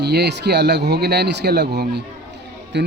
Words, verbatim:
ये इसकी अलग होगी लाइन, इसकी अलग होंगी। तो